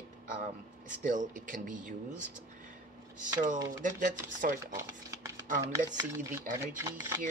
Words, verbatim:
um, still it can be used. So that that's sort of. Um, let's see the energy here.